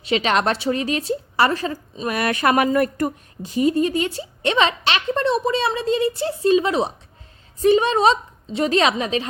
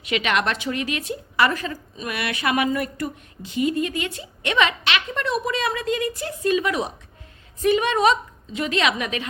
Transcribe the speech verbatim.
সেটা আবার ছড়িয়ে দিয়েছি, আরও সামান্য একটু ঘি দিয়ে দিয়েছি। এবার একেবারে ওপরে আমরা দিয়ে দিচ্ছি সিলভার ওয়াক। সিলভার ওয়াক যদি আপনাদের